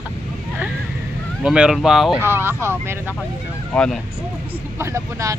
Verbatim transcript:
Meron pa ako. Oo, ako. Meron ako dito. Ano? Malapunan.